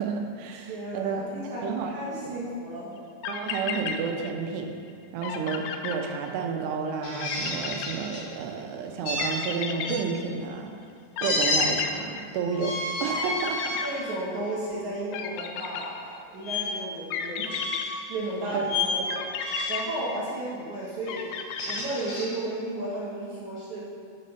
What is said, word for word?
呃，听起来很好太幸福了。然后还有很多甜品，然后什么抹茶蛋糕啦，什么什么呃，像我刚刚说的那种炖品啊，各种奶茶都有。这种东西在英国的话，应该只有我一个人那种大的地方有，然后而且也很贵，所以我不知道有些时候英国他们就是说是